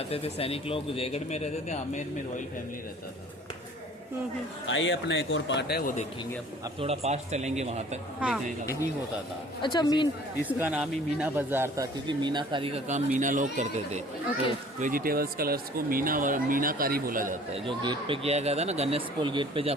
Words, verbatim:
आते थे सैनिक लोग जयगढ़ में रहते थे, आमेर में रॉयल फैमिली रहता था। आइए अपना एक और पार्ट है वो देखेंगे। अब आप थोड़ा पास चलेंगे वहाँ तक। हाँ। देखेंगे यही होता था। अच्छा मीन इसका नाम ही मीना बाजार था क्योंकि मीनाकारी का काम मीना लोग करते थे। तो वेजिटेबल्स कलर्स को मीना मीनाकारी बोला जाता है। जो गेट पे किया गया था ना, गणेश पोल गेट पे